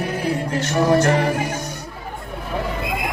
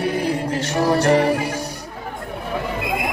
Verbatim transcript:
সোজা